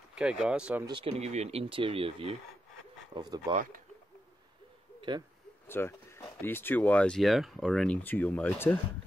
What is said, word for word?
Okay guys, so I'm just going to give you an interior view of the bike. Okay, so these two wires here are running to your motor.